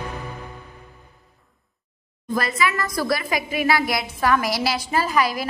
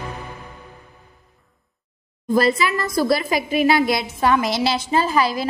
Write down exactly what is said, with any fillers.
વલસાડના સુગર ફેક્ટરીના ગેટ સામે નેશનલ હાઈવેના